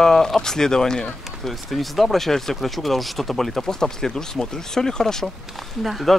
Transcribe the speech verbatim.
Обследование. То есть ты не всегда обращаешься к врачу, когда уже что-то болит, а просто обследуешь, смотришь, все ли хорошо. Да.